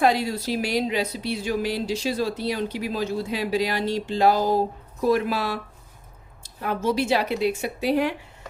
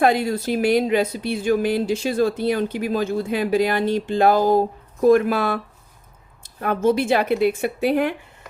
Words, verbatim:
सारी दूसरी main recipes जो मेन डिशेस होती हैं उनकी भी मौजूद हैं, बिरयानी, पुलाव, कोरमा, आप वो भी जाके देख सकते हैं।